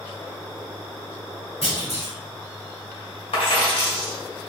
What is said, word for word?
(no speech)